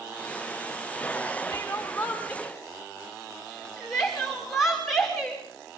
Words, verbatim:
They don't love me. They don't love me.